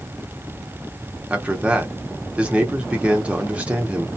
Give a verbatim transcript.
After that, his neighbors began to understand him